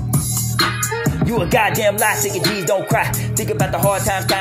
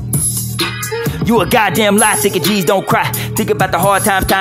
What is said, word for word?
You a goddamn lie, sick of G's, don't cry. Think about the hard times.